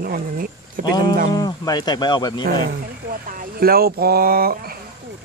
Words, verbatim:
อ่อนอย่างนี้จะเป็นดำๆใบแตกใบออกแบบนี้เลยแล้วพอ